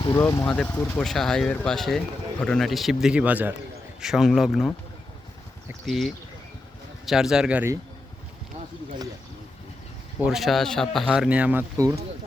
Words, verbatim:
পুরো মহাদেবপুর পোষা হাইওয়ের পাশে ঘটনাটি শিবদিঘি বাজার সংলগ্ন একটি চার্জার গাড়ি পোরশা সাপাহার নিয়ামতপুর